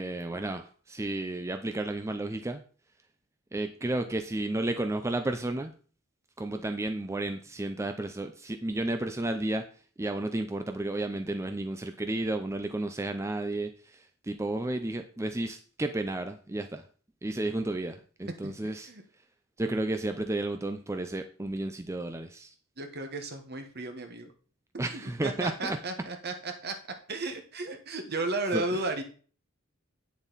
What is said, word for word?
Eh, bueno, si voy a aplicar la misma lógica, eh, creo que si no le conozco a la persona, como también mueren cientos de perso- ci- millones de personas al día y a vos no te importa porque obviamente no es ningún ser querido, vos no le conoces a nadie, tipo vos ve- dije- decís, qué pena, ¿verdad? Y ya está, y seguís con tu vida. Entonces, yo creo que sí apretaría el botón por ese un milloncito de dólares. Yo creo que sos muy frío, mi amigo. Yo la verdad So- dudaría.